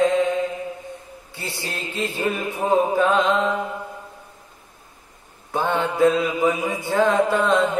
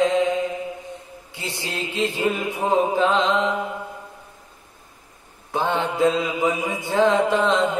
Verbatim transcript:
किसी की जुल्फों का बादल बन जाता है।